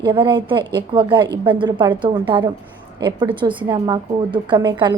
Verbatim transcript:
ఎవరైతే ఎక్కువగా ఇబ్బందులు పడుతూ ఉంటారో ఎప్పుడు చూసినా మాకు దుఃఖమే కలుగు